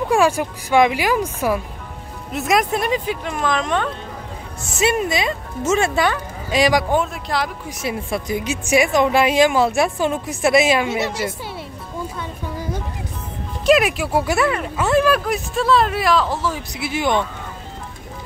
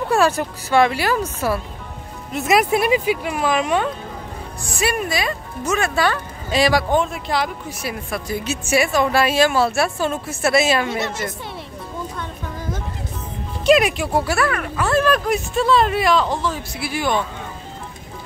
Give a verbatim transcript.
Bu kadar çok kuş var biliyor musun? Rüzgar, senin bir fikrin var mı? Şimdi burada e, bak oradaki abi kuş yemi satıyor. Gideceğiz oradan yem alacağız. Sonra kuşlara yem vereceğiz. on tane falan alıp. Gerek yok o kadar. Ay bak uçtular ya. Allah, hepsi gidiyor.